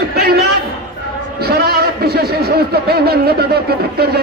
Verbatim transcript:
বেঈমান সারা আরব বিশ্বে সেই সমস্ত বেঈমান নেতাদেরকে ভিতর